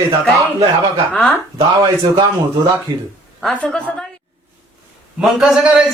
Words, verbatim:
आपलं हा बघा दावायचं काम होतं दाखिल असं कसं मग कसं करायचं.